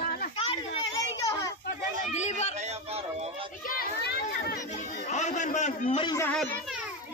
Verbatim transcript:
और मरीज साहब